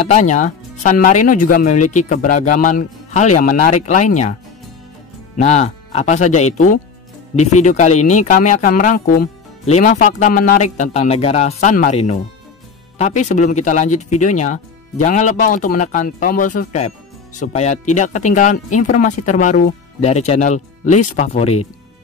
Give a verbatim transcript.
Katanya, San Marino juga memiliki keberagaman hal yang menarik lainnya. Nah, apa saja itu? Di video kali ini kami akan merangkum lima fakta menarik tentang negara San Marino. Tapi sebelum kita lanjut videonya, jangan lupa untuk menekan tombol subscribe supaya tidak ketinggalan informasi terbaru dari channel List Favorit.